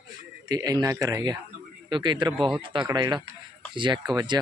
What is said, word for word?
ਤੇ ਇੰਨਾ ਕੁ ਰਹਿ ਗਿਆ, ਕਿਉਂਕਿ ਇੱਧਰ ਬਹੁਤ ਤਕੜਾ ਜਿਹੜਾ ਜੈਕ ਵੱਜਿਆ